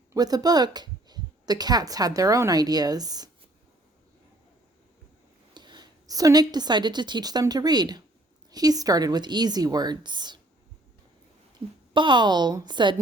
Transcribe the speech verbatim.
With the book, the cats had their own ideas. So Nick decided to teach them to read. He started with easy words. Ball, said